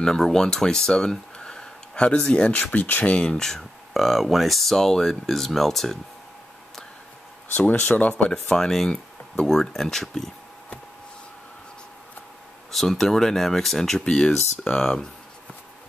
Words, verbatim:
Number one twenty-seven, how does the entropy change uh, when a solid is melted? So we're going to start off by defining the word entropy. So in thermodynamics, entropy is um,